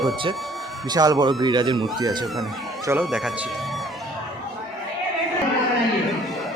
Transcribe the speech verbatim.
হচ্ছে, বিশাল বড় গিরিরাজের মূর্তি আছে ওখানে, চলো দেখাচ্ছি।